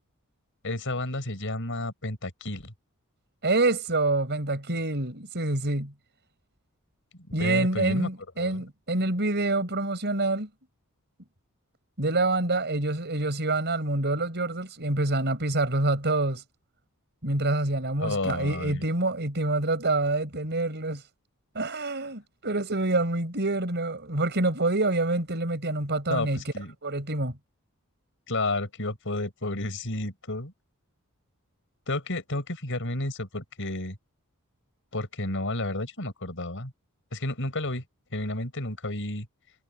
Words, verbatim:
Esa banda se llama Pentakill. Eso, Pentakill. Sí, sí, sí. Y Ve, en, pues yo no me en, acordaba. en, en el video promocional de la banda, ellos, ellos iban al mundo de los Yordles y empezaban a pisarlos a todos mientras hacían la música. Y, y Ay, Timo, y Timo trataba de detenerlos. Pero se veía muy tierno. Porque no podía, obviamente le metían un patadón no, y ahí pues quedaba que, el pobre Timo. claro que iba a poder, pobrecito. Tengo que, tengo que fijarme en eso porque, porque no, la verdad yo no me acordaba. Es que nu- nunca lo vi, genuinamente nunca vi.